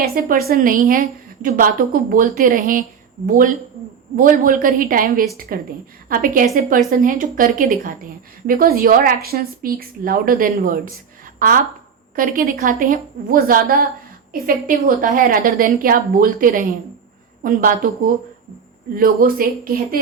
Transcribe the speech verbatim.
ऐसे पर्सन नहीं है जो बातों को बोलते रहें, बोल बोल बोल कर ही टाइम वेस्ट कर दें। आप एक ऐसे पर्सन हैं जो करके दिखाते हैं, because your action speaks louder than words. आप करके दिखाते हैं, वो ज़्यादा इफेक्टिव होता है रादर देन कि आप बोलते रहें, उन बातों को लोगों से कहते